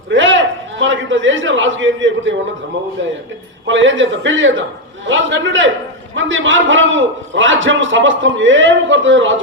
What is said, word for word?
రే మనకి ఇంత చేసిన రాజుకి ఏం చేయకపోతే ఏమన్నా ధర్మం ఉంది అంటే మనం ఏం చేద్దాం, పెళ్లి చేద్దాం. రాజు కన్నుడే మంది మార్ఫలము రాజ్యము సమస్తం ఏమి కొడుతుంది రాజు.